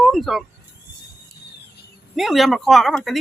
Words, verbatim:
ส้มนี่เรียนมาคอก็ผักตะลิ